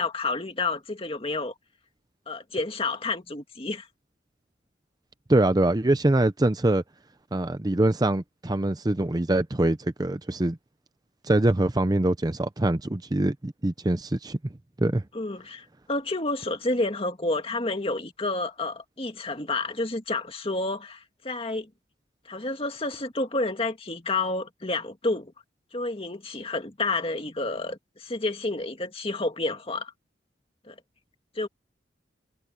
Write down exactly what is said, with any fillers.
要考虑到这个有没有呃减少碳足迹。对啊，对啊，因为现在的政策，呃，理论上他们是努力在推这个，就是在任何方面都减少碳足迹的一一件事情。对，嗯，呃，据我所知，联合国他们有一个呃议程吧，就是讲说在好像说摄氏度不能再提高两度，就会引起很大的一个世界性的一个气候变化。对，就